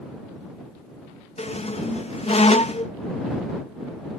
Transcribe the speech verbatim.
(no speech)